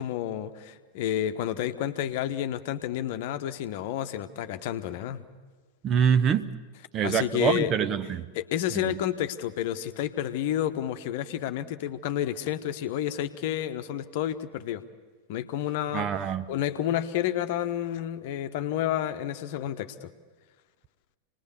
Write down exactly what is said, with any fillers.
como eh, cuando te das cuenta de que alguien no está entendiendo nada, tú decís, no, se no está cachando nada. Ujú. Así Exacto. Oh, que interesante. e- ese será el Eh, contexto, pero si estáis perdidos como geográficamente y estáis buscando direcciones, tú decís, oye, ¿sabéis qué? No sé dónde estoy, estoy perdido. No hay como una, ah, o no hay como una jerga tan, eh, tan nueva en ese, ese contexto.